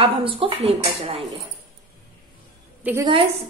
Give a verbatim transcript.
अब हम इसको फ्लेम पर चढ़ाएंगे। देखिए गाइस,